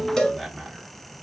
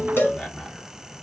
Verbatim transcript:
Nah,